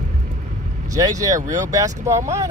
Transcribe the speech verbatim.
J J, a real basketball mind.